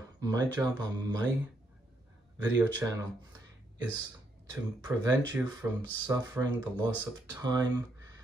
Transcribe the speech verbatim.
My job on my video channel is to prevent you from suffering the loss of time,